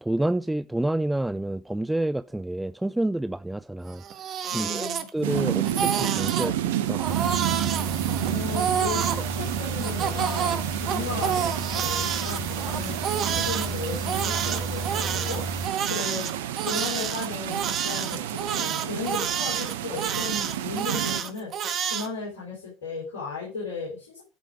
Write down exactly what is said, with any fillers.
도난지 도난이나 아니면 범죄 같은 게 청소년들이 많이 하잖아. 그럼 이것들을 어떻게 방지할 수 있을까? 그러면 도난을 하면 약간 그래서 이렇게 좀 분위기를 조성을 시키면은 도난을 당했을 때 그 아이들의 신상